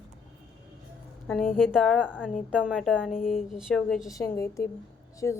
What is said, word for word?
आणि हे डाळ आणि टोमॅटो आणि ही जी शेवग्याची शेंग आहे ती शिजवून